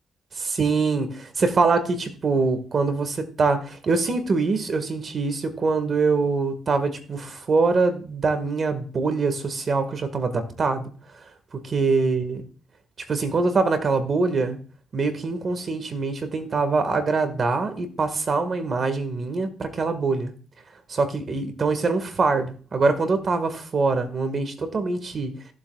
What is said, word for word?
Sim, você falar que, tipo, quando você tá. Eu sinto isso, eu senti isso quando eu tava, tipo, fora da minha bolha social que eu já tava adaptado. Porque, tipo assim, quando eu tava naquela bolha, meio que inconscientemente eu tentava agradar e passar uma imagem minha pra aquela bolha. Só que, e- então isso era um fardo. Agora, quando eu tava fora, num ambiente totalmente